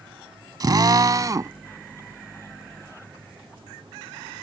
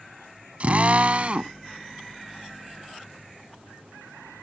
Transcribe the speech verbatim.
(no speech)